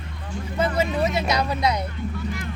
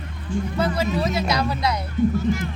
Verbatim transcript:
บางคนหนูจะจำมันได้